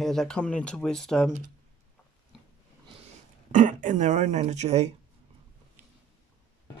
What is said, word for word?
here, they're coming into wisdom in their own energy.